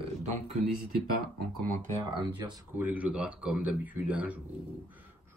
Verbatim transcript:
Donc n'hésitez pas en commentaire à me dire ce que vous voulez que je gratte, comme d'habitude, hein, je vous...